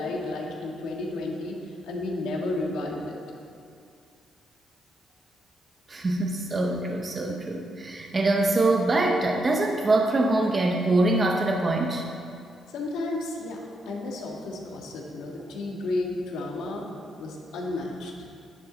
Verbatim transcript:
died like in twenty twenty and we never revived it. So true, so true. And also, but doesn't work from home get boring after a point? Sometimes, yeah, I miss office gossip. You know, the tea break drama was unmatched.